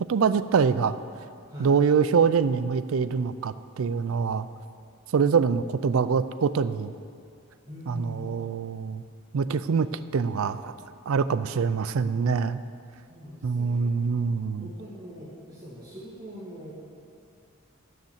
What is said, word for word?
言葉自体がどういう表現に向いているのかっていうのは、それぞれの言葉ごとに、あの、向き不向きっていうのがあるかもしれませんね。うーん。